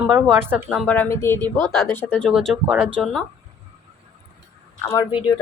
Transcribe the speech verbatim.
Number WhatsApp number আমি দিয়ে দিব তাদের সাথে যোগাযোগ করার জন্য। আমার ভিডিওটা